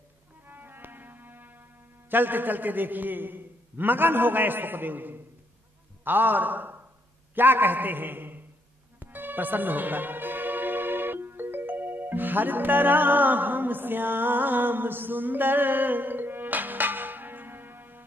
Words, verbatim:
चलते चलते देखिए मगन हो गए सुखदेव जी और क्या कहते हैं प्रसन्न होकर, हर तरह हम श्याम सुंदर